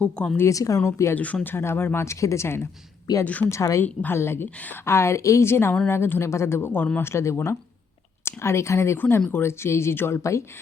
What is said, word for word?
খুব কম দিয়েছি, কারণ ও পেঁয়াজ রসুন ছাড়া আবার মাছ খেতে চায় না, পেঁয়াজ রসুন ছাড়াই ভাল লাগে। আর এই যে নামানোর আগে ধনেপাতা দেবো, গরম মশলা দেবো না। আর এখানে দেখুন আমি করেছি এই যে জলপাই,